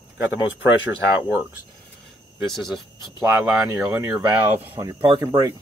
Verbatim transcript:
got the most pressure is how it works. This is a supply line to your linear valve on your parking brake.